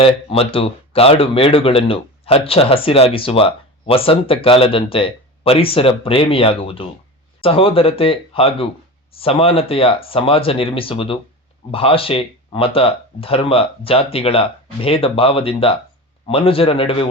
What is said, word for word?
ಮತ್ತು ಕಾಡು ಮೇಡುಗಳನ್ನು ಹಚ್ಚ ಹಸಿರಾಗಿಸುವ ವಸಂತ ಕಾಲದಂತೆ ಪರಿಸರ ಪ್ರೇಮಿಯಾಗುವುದು, ಸಹೋದರತೆ ಹಾಗೂ ಸಮಾನತೆಯ ಸಮಾಜ ನಿರ್ಮಿಸುವುದು, ಭಾಷೆ, ಮತ, ಧರ್ಮ, ಜಾತಿಗಳ ಭೇದ ಭಾವದಿಂದ ಮನುಜರ ನಡುವೆ